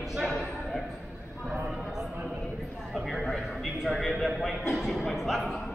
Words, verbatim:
Up here, all right. Deep target at that point, two points left.